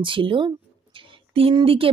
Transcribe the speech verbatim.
ছিল। তিন দিকে